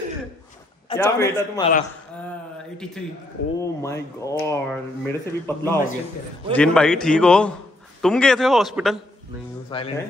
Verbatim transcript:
क्या वेट है तुम्हारा? तिरासी। ओह माय गॉड, मेरे से भी पतला हो गया। जिन भाई ठीक हो? तुम गए थे हॉस्पिटल? नहीं, वो साइलेंट